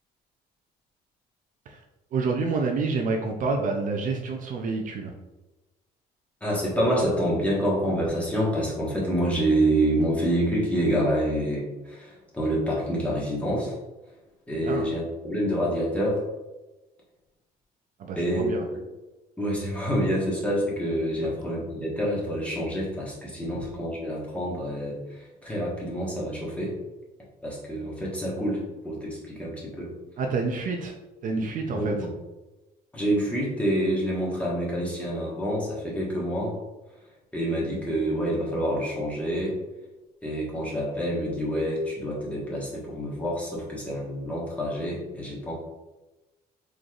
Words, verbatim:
Aujourd'hui, mon ami, j'aimerais qu'on parle bah, de la gestion de son véhicule. Ah, c'est pas mal, ça tombe bien comme conversation parce qu'en fait, moi, j'ai mon véhicule qui est garé dans le parking de la résidence et Ah, j'ai un problème de radiateur. ah bah c'est moins Et bien. oui, c'est pas bien, c'est ça, c'est que j'ai un problème de radiateur et je dois le changer parce que sinon, quand je vais la prendre euh, très rapidement, ça va chauffer parce que en fait, ça coule pour t'expliquer un petit peu. Ah, t'as une fuite. T'as une fuite en fait. J'ai une fuite et je l'ai montré à un mécanicien avant, ça fait quelques mois. Et il m'a dit que ouais, il va falloir le changer. Et quand je l'appelle, il me dit ouais, tu dois te déplacer pour me voir, sauf que c'est un long trajet et j'ai pas.